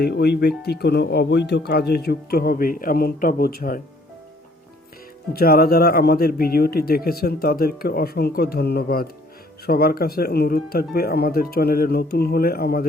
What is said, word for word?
ওই ব্যক্তি কোনো অবৈধ কাজে যুক্ত হবে এমনটা বোঝায়। যারা যারা আমাদের ভিডিওটি দেখেছেন তাদেরকে অসংখ্য ধন্যবাদ। সবার কাছে অনুরোধ থাকবে আমাদের চ্যানেলে নতুন হলে আমাদের